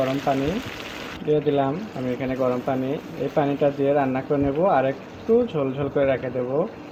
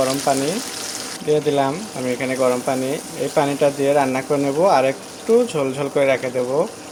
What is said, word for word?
গরম পানি দিয়ে দিলাম। আমি এখানে গরম পানি, এই পানিটা দিয়ে রান্না করে নেব আর একটু ঝোল ঝোল করে রেখে দেবো।